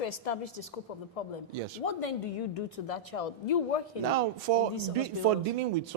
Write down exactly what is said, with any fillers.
to establish the scope of the problem. Yes. What then do you do to that child? You work in, now for in these de for dealing with